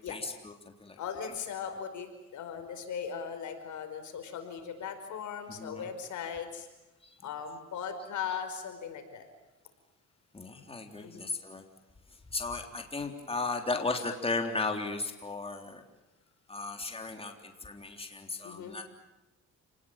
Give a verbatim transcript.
Yeah. Facebook, something like Uh, that. let's uh, put it uh, this way, uh, like uh, the social media platforms, uh, Hmm. websites, um, podcasts, something like that. Yeah, I agree. Mm-hmm. That's correct. So I think uh, that was the term now used for uh, sharing out information. So not Mm-hmm.